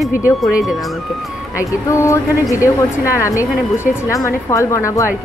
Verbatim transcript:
Video করেই দেবে আমাকে আর কি। তো এখানে ভিডিও করছিল আর আমি এখানে বসেছিলাম, মানে ফল বানাবো আর কি।